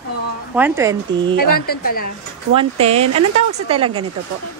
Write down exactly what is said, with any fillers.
Oh. one twenty. Ay, one ten pala. one ten. Anong tawag sa telang ganito po?